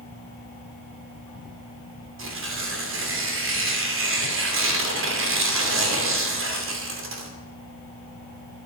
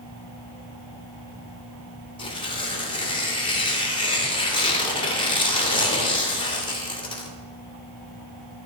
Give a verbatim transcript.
(no speech)